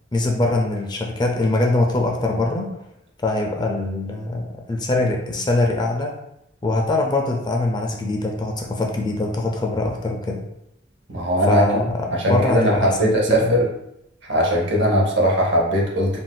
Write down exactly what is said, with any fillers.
ميزة بره إن الشركات المجال ده مطلوب أكتر بره، فهيبقى ال- السالري السالري أعلى، وهتعرف برضه تتعامل مع ناس جديدة وتاخد ثقافات جديدة وتاخد خبرة أكتر وكده. ما هو انا عشان فبره كده انا هتبقى حبيت أحسن كتير. اسافر. عشان كده انا بصراحة حبيت قلت